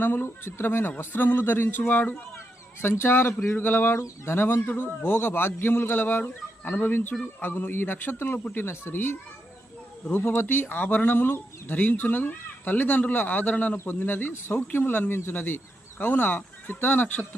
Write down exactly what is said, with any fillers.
నములు చిత్రమైన వస్త్రములు ధరించువాడు, సంచార ప్రియుడు గలవాడు, ధనవంతుడు, భోగ భాగ్యములు గలవాడు, అనుభవించుడు అగును. ఈ నక్షత్రంలో పుట్టిన స్త్రీ రూపవతి, ఆభరణములు ధరించున్నది, తల్లిదండ్రుల ఆదరణను పొందినది, సౌఖ్యములు అన్వించున్నది. కావున చిత్తా నక్షత్రం